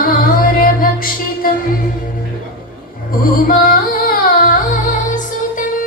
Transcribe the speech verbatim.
भक्षितम् Uma